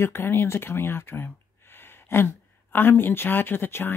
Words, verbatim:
Ukrainians are coming after him. And I'm in charge of the Chinese.